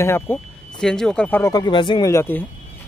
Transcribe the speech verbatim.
है आपको CNG vocal for local की बैजिंग मिल जाती है।